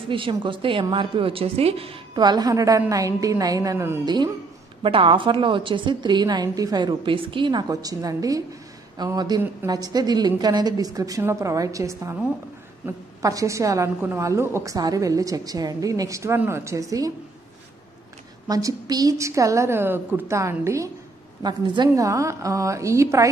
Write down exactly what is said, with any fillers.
విషయంకి వస్తే ఎంఆర్పి వచ్చేసి twelve hundred and ninety nine అని ఉంది, బట్ ఆఫర్లో వచ్చేసి త్రీ నైంటీ ఫైవ్ రూపీస్కి నాకు వచ్చిందండి. దీని నచ్చితే దీని లింక్ అనేది డిస్క్రిప్షన్లో ప్రొవైడ్ చేస్తాను. పర్చేస్ చేయాలనుకున్న వాళ్ళు ఒకసారి వెళ్ళి చెక్ చేయండి. నెక్స్ట్ వన్ వచ్చేసి మంచి పీచ్ కలర్ కుర్తా అండి. నాకు నిజంగా ఈ ప్రైస్